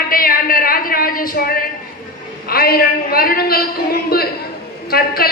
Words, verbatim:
ராஜராஜ சோழன் ஆயிரம் வருடங்களுக்கு முன்பு கற்கள்